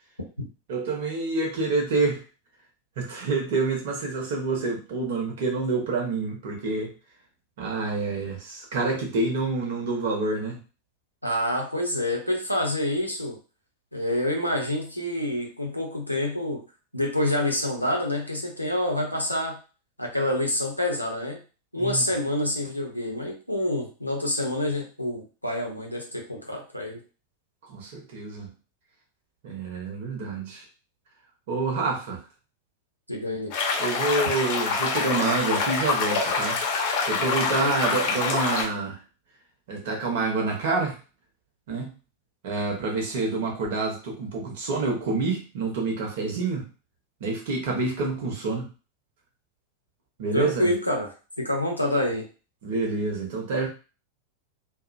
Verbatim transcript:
Eu também ia querer ter ter ter a mesma sensação que você. Pô, mano, por que não deu pra mim? Porque, ai, ai, os cara que tem não não dão valor, né. Ah, pois é. Para ele fazer isso, eh, eu imagino que com pouco tempo, depois da lição dada, né? Porque você tem, ó, vai passar aquela lição pesada, né? Uma Uhum. semana sem videogame. Aí, um, na outra semana, a gen- o pai ou a mãe deve ter comprado para ele. Com certeza. É verdade. Ô, Rafa, Diga aí. eu vou vou pegar uma água aqui e já volto, tá. Vou aproveitar, dar dar uma eh, tacar uma água na cara, né, eh, pra ver se eu dou uma acordada. Tô com um pouco de sono, eu comi, não tomei cafezinho, daí fiquei acabei ficando com sono. Beleza? Tranquilo, cara. Fica à vontade aí. Beleza, então até